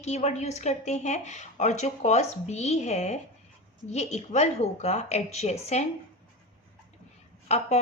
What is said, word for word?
keyword use करते हैं, और जो कॉस बी है ये इक्वल होगा एडजेसेंट अपॉन